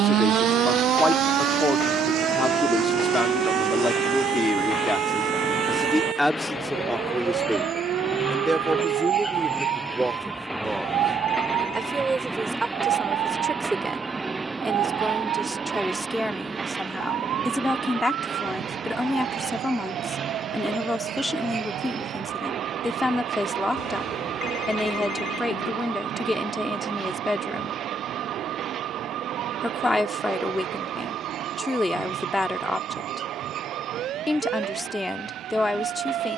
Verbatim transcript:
observations are quite accordant with the calculations founded on the molecular theory of gases as to the absence of aqueous vapor, and therefore presumably of liquid water from Mars. I feel as if he's up to some of his tricks again, and is going to try to scare me somehow. Isabel came back to Florence, but only after several months, an interval sufficiently replete with incident. They found the place locked up, and they had to break the window to get into Antonia's bedroom. Her cry of fright awakened me. Truly, I was a battered object. I seemed to understand, though I was too faint